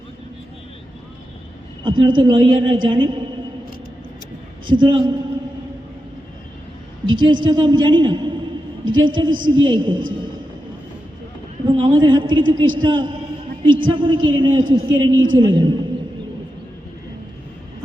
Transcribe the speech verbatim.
আপনারা তো লয়াররা জানেন, সুতরাং ডিটেলসটা তো আমি জানি না, ডিটেলসটা তো সিবিআই করছে এবং আমাদের হাত থেকে তো কেসটা ইচ্ছা করে কেড়ে নেওয়া কেড়ে নিয়ে চলে গেল।